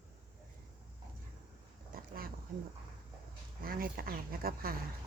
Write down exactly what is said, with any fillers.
ตัดรากออกให้หมดล้างให้สะอาดแล้วก็ผ่า